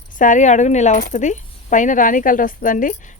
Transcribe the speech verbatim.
శారీ అడుగుని ఇలా వస్తుంది, పైన రాణి కలర్ వస్తుందండి.